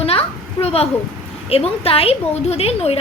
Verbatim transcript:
প্রবাহ এবং তাই বৌদ্ধদের নৈরাজ্য